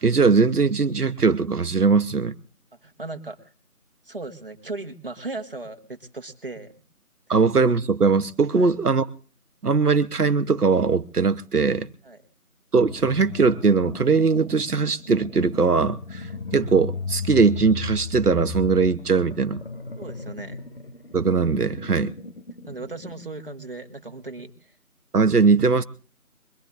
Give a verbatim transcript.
え、じゃあ全然いちにちひゃっキロとか走れますよね。あ、まあなんか、そうですね。距離、まあ速さは別として、あ、わかります、わかります。僕も、あの、あんまりタイムとかは追ってなくて、はい。と、そのひゃっキロっていうのもトレーニングとして走ってるっていうよりかは、結構好きでいちにち走ってたらそんぐらい行っちゃうみたいなそうですよね。感覚なんで、はい。なんで私もそういう感じで、なんか本当に、あ、じゃあ似てます。